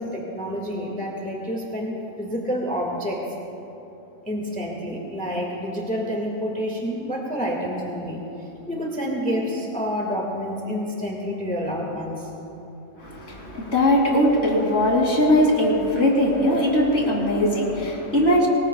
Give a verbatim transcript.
technology that let you spend physical objects instantly, like digital teleportation, but for items only. You could send gifts or documents instantly to your loved ones. That would revolutionize everything. You know, it would be amazing. Imagine